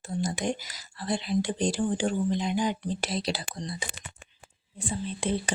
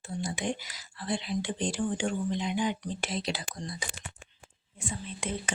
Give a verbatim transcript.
എത്തുന്നത്. അവർ രണ്ടുപേരും ഒരു റൂമിലാണ് അഡ്മിറ്റായി കിടക്കുന്നത്. ഈ സമയത്ത്